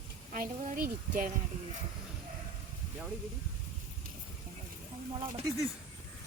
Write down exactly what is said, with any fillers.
അതിൻ്റെ പോലെ ഇരിക്കാൻ